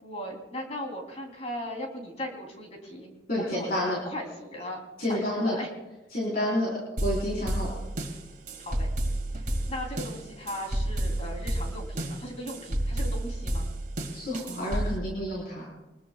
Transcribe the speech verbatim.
我那那我看看，要不你再给我出一个题，对，简单的，快速给它简单的，简单的，我已经想好了。好嘞，那这个东西它是呃日常用品吗？它是个用品，它是个东西吗？是华人肯定会用它。